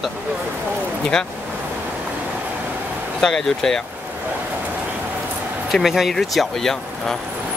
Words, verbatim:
你看，大概就这样。这面像一只脚一样啊。